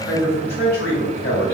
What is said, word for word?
kind of treachery or cowardice.